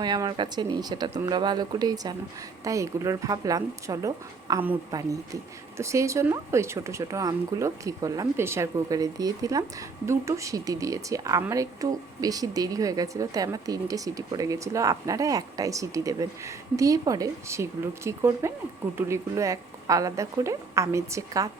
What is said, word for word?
আমার কাছে নেই, সেটা তোমরা ভালো করেই জানো। তাই এগুলোর ভাবলাম চলো আমুর বানিয়ে দিই। তো সেই জন্য ওই ছোটো ছোটো আমগুলো কী করলাম, প্রেশার কুকারে দিয়ে দিলাম। দুটো সিটি দিয়েছি। আমার একটু বেশি দেরি হয়ে গেছিলো, তাই আমার তিনটে সিটি পড়ে গেছিলো। আপনারা একটাই সিটি দেবেন। দিয়ে পরে সেগুলো কী করবেন, কুটুলিগুলো এক আলাদা করে আমের যে কাপ